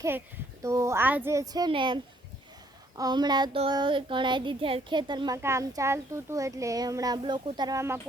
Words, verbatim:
રાખે તો આ જે છે ને હમણાં તો ઘણા દી થયા ખેતરમાં કામ ચાલતું હતું એટલે હમણાં બ્લોક ઉતારવામાં